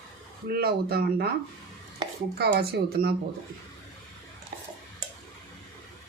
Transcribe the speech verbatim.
ஃபுல்லாக ஊற்ற வேண்டாம், முக்கால்வாசி ஊற்றினா போதும்.